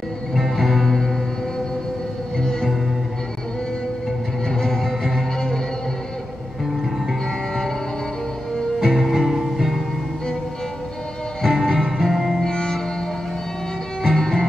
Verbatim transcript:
(no speech)